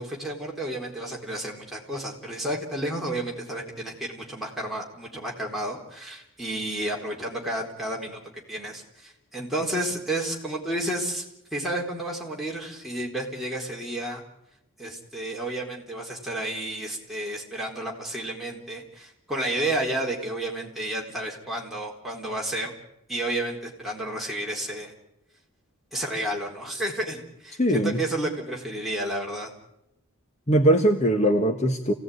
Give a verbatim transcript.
fecha de muerte, obviamente vas a querer hacer muchas cosas, pero si sabes que estás lejos, obviamente sabes que tienes que ir mucho más calma, mucho más calmado y aprovechando cada, cada minuto que tienes. Entonces, es como tú dices, si sabes cuándo vas a morir, si ves que llega ese día, este, obviamente vas a estar ahí, este, esperándola posiblemente, con la idea ya de que obviamente ya sabes cuándo, cuándo va a ser, y obviamente esperando recibir ese, ese regalo, ¿no? Siento que Sí, eso es lo que preferiría, la verdad. me parece que la verdad esto.